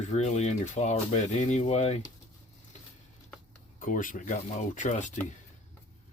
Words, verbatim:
really in your flower bed anyway. Of course, we got my old trusty